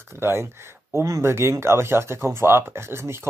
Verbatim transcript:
rein. Unbedingt, aber ich dachte, komm vorab, es ist nicht